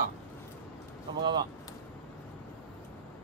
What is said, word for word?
Sama-sama.